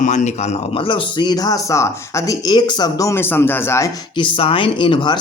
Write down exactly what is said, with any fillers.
मान निकालना हो। मतलब सीधा सा यदि एक शब्दों में समझा जाए कि साइन इनवर्स